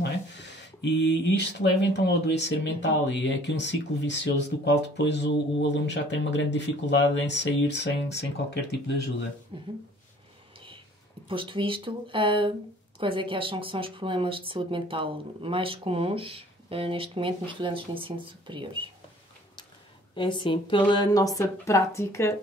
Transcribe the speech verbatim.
não é? E isto leva então ao adoecer mental, e é aqui um ciclo vicioso do qual depois o, o aluno já tem uma grande dificuldade em sair sem, sem qualquer tipo de ajuda. Uhum. Posto isto, uh, quais é que acham que são os problemas de saúde mental mais comuns uh, neste momento nos estudantes de ensino superior? É assim, pela nossa prática